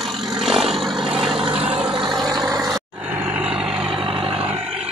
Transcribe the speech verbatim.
(no speech)